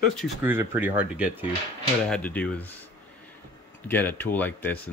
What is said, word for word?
Those two screws are pretty hard to get to. What I had to do is get a tool like this and